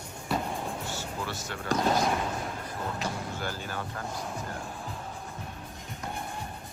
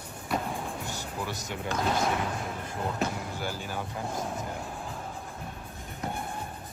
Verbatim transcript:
Sporu size biraz göstereyim. Şöyle şu ortamın güzelliğine bakar mısınız ya?